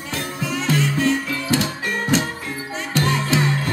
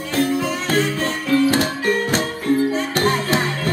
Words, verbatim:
(no speech)